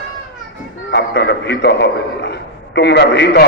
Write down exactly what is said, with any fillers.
আপনারা ভীত হবেন না, তোমরা ভীত